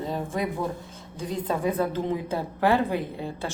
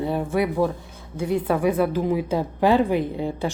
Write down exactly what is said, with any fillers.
Вибор, дивіться, ви задумуєте перший, те,